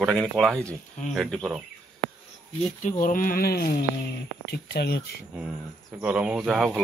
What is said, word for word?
गोटा के कला है जी रेडी पर ये गरम माने ठीक ठाक अछि से गरम हो जहा